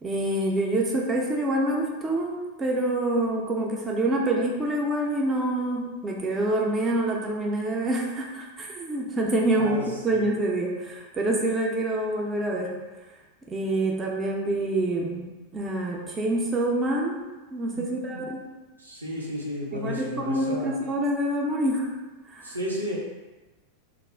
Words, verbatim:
Y Jujutsu Kaisen igual me gustó, pero como que salió una película igual y no me quedé dormida, no la terminé de ver. Ya tenía Ah, mucho s- sueño ese día, pero sí la quiero volver a ver. Y también vi ah, Chainsaw Man, no sé si la... sí, sí, sí, Igual es buenísima. como de Esa, cazadores de demonios. sí, sí,